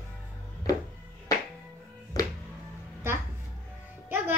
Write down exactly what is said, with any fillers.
(no speech)